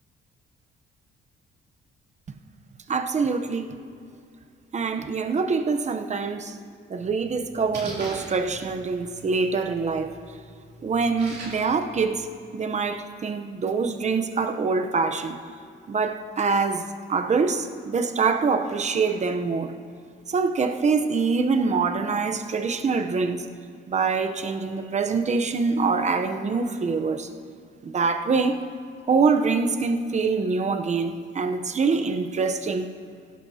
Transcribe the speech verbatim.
Absolutely. And younger people sometimes rediscover those traditional drinks later in life. When they are kids, they might think those drinks are old fashioned. But as adults, they start to appreciate them more. Some cafes even modernize traditional drinks by changing the presentation or adding new flavors. That way, old drinks can feel new again, and it's really interesting